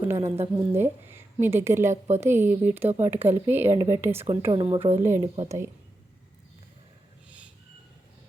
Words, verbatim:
తీసుకున్నాను అంతకు ముందే. మీ దగ్గర లేకపోతే ఈ వీటితో పాటు కలిపి ఎండబెట్టేసుకుంటే రెండు మూడు రోజులు ఎండిపోతాయి.